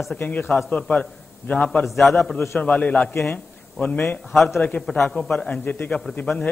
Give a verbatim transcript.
सकेंगे। खासतौर पर जहां पर ज्यादा प्रदूषण वाले इलाके हैं उनमें हर तरह के पटाखों पर एनजीटी का प्रतिबंध है।